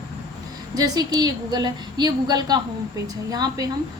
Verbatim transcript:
जैसे कि ये गूगल है, ये गूगल का होम पेज है। यहाँ पे हम